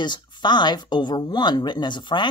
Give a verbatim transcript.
is five over one written as a fraction.